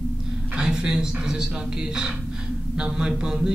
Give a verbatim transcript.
Hi friends, this is Rakesh. நம்ம இப்போ வந்து